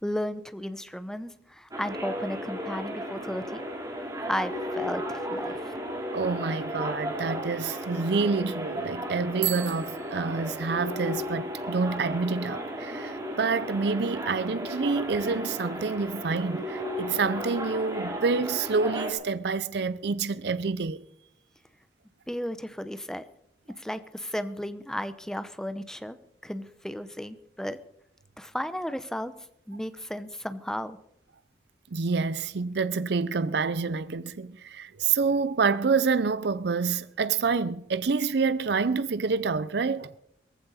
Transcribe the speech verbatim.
learn two instruments, and open a company before thirty, I felt life. Oh my god, that is really true. Like every one of us have this but don't admit it out. But maybe identity isn't something you find. It's something you build slowly, step by step, each and every day. Beautifully said. It's like assembling IKEA furniture, confusing, but the final results make sense somehow. Yes, that's a great comparison, I can say. So, purpose and no purpose, it's fine. At least we are trying to figure it out, right?